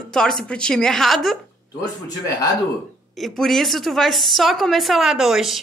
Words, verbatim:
torce pro time errado. Torce pro time errado? E por isso tu vai só comer salada hoje.